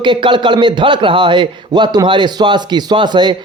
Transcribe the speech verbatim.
के कड़ कड़ में धड़क रहा है, वह तुम्हारे श्वास की श्वास है।